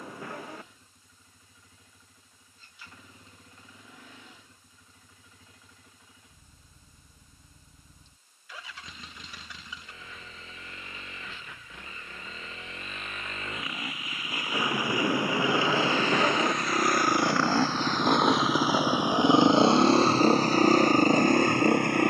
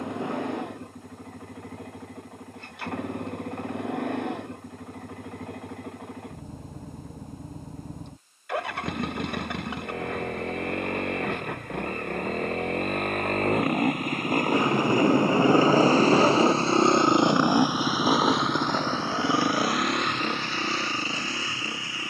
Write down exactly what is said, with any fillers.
(no speech)